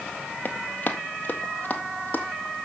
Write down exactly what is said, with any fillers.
(no speech)